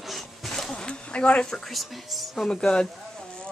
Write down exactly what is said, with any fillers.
I got it for Christmas. Oh my god.